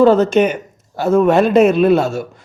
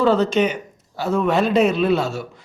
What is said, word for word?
ಅದಕ್ಕೆ ಅದು ವ್ಯಾಲಿಡೇ ಇರಲಿಲ್ಲ ಅದು